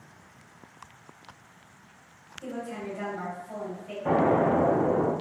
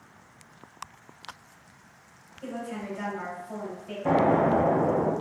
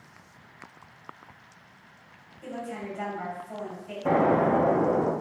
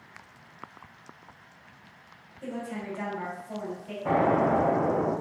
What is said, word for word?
He looks under Dunbar full in the face.